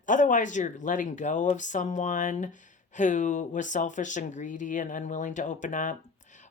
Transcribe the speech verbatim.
Otherwise, you're letting go of someone who was selfish and greedy and unwilling to open up.